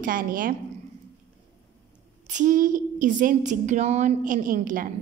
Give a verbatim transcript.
Britannia. Tea isn't grown in England.